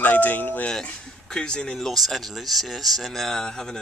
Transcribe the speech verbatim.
Nadine, we're cruising in Los Angeles, yes, and uh, having a